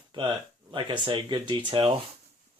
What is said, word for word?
But like I say, good detail.